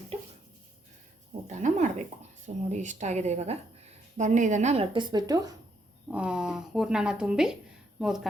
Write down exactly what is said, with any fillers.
ಇಟ್ಟು ಊಟನ ಮಾಡಬೇಕು. ಸೊ ನೋಡಿ ಇಷ್ಟ ಆಗಿದೆ. ಇವಾಗ ಬನ್ನಿ ಇದನ್ನು ಲಟ್ಟಿಸ್ಬಿಟ್ಟು ಹೂರ್ಣನ ತುಂಬಿ ಮೋದಕ